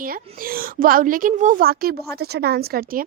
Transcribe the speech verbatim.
है, लेकिन वो वाकई बहुत अच्छा डांस करती है।